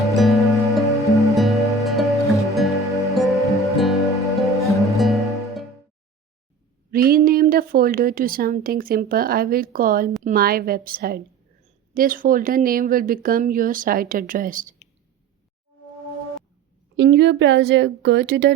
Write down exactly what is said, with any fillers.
Rename the folder to something simple. I will call my website. This folder name will become your site address. In your browser, go to the